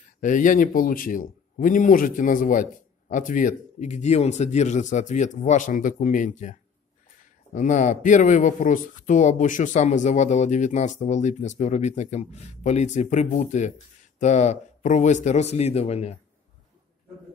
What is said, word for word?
я не получил. Вы не можете назвать ответ и где он содержится, ответ в вашем документе. На перший вопрос, хто або що саме завадило дев'ятнадцятого липня співробітникам поліції прибути та провести розслідування.